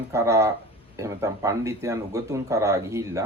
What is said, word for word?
කරා එහෙම නැත්නම් පඬිතයන් උගතුන් කරා ගිහිල්ලා